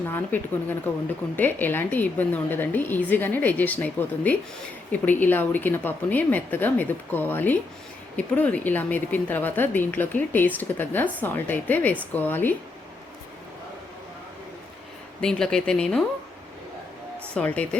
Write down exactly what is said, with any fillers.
నానపెట్టుకొని కనుక వండుకుంటే ఎలాంటి ఇబ్బంది ఉండదండి, ఈజీగానే డైజెషన్ అయిపోతుంది. ఇప్పుడు ఇలా ఉడికిన పప్పుని మెత్తగా మెదుపుకోవాలి. ఇప్పుడు ఇలా మెదిపిన తర్వాత దీంట్లోకి టేస్ట్కి తగ్గ సాల్ట్ అయితే వేసుకోవాలి. దీంట్లోకి అయితే నేను సాల్ట్ అయితే